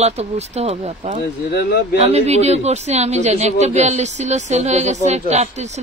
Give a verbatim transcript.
তো বুঝতে হবে আপা, আমি ভিডিও করছি আমি জানি একটা বিয়াল্লিশ ছিল সেল হয়ে গেছে, একটা আটত্রিশ